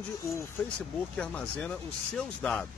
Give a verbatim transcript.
O Facebook armazena os seus dados.